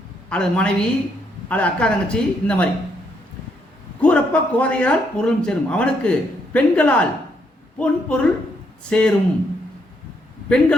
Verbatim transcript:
அல்லது மனைவி அல்லது அக்கா தங்கச்சி இந்த மாதிரி. கூறப்ப கோதையால் பொருளும் சேரும். அவனுக்கு பெண்களால் பொன் பொருள் சேரும். பெண்கள்